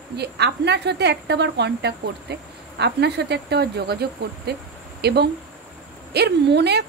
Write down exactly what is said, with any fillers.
যে আপনার সাথে একটাবার কন্ট্যাক্ট করতে, আপনার সাথে একটাবার যোগাযোগ করতে এবং এর মনের